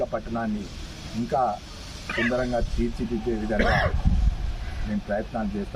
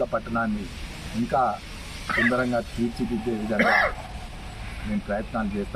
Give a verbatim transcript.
పట్టణాన్ని ఇంకా సుందరంగా తీర్చిదిద్దే విధంగా నేను ప్రయత్నాలు చేస్తాను.